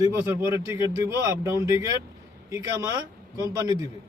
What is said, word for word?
দুই বছর পরে টিকিট দিব, আপ ডাউন টিকিট, ইকামা কোম্পানি দিবে।